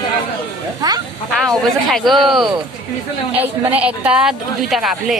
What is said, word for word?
হ্যাঁ ওবেসে খাই গো মানে একটা দুইটা কাপলে